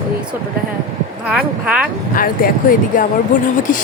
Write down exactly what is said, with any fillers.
ওই ছোটটা, হ্যাঁ ভাঙ ভাঙ। আর দেখো এদিকে আমার বোন আমাকে